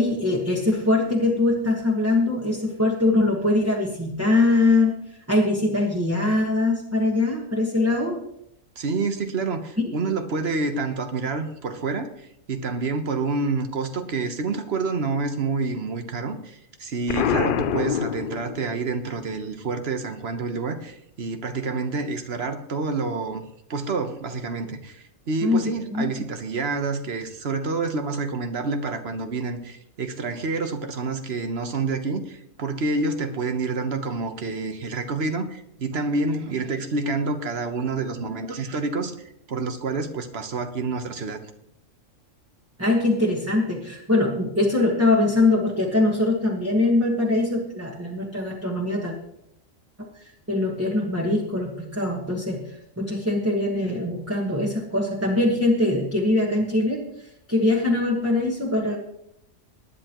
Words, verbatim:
ese fuerte que tú estás hablando, ese fuerte uno lo puede ir a visitar, hay visitas guiadas para allá, para ese lado. Sí, sí, claro. Uno Sí. lo puede tanto admirar por fuera y también por un costo que, según recuerdo, no es muy, muy caro. Sí, claro, tú puedes adentrarte ahí dentro del fuerte de San Juan de Ulúa y prácticamente explorar todo lo, pues todo, básicamente. Y pues sí, hay Ujú. visitas guiadas, que sobre todo es lo más recomendable para cuando vienen extranjeros o personas que no son de aquí, porque ellos te pueden ir dando como que el recorrido y también irte explicando cada uno de los momentos históricos por los cuales pues pasó aquí en nuestra ciudad. Ay, qué interesante. Bueno, eso lo estaba pensando porque acá nosotros también en Valparaíso, la, la- nuestra gastronomía también en lo que es los mariscos, los pescados. Entonces, mucha gente viene buscando esas cosas. También gente que vive acá en Chile, que viajan a Valparaíso para